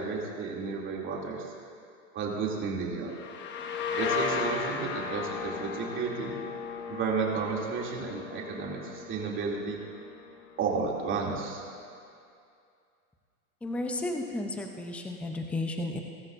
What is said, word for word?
hydrates the nearby waters while boosting the yield. It's a solution that addresses the food security, environmental restoration, and economic sustainability all at once. Immersive conservation education